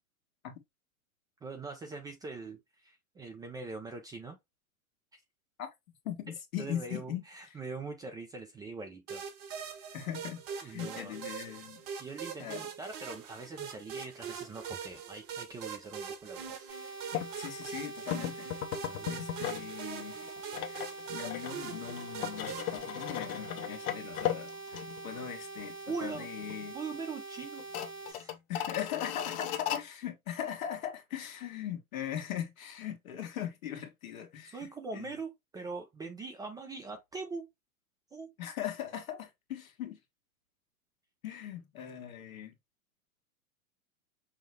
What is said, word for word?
Bueno, no sé si han visto el, el meme de Homero Chino. Entonces Sí, me dio, sí. me dio mucha risa, le salía igualito. Y El no, de- y yo le intenté ah, imitar, pero a veces me salía y otras veces no, porque hay, hay que evolucionar un poco la voz. sí, sí, sí, totalmente. Este, y a mí no, no, tampoco me metí en por qué salir, o sea, puedo, este, tratar ¡Hola! de... ¡Soy Homero Chino! Eh, divertido. Soy como Eh, Homero, pero vendí a Maggie a Temu. Oh. Ay,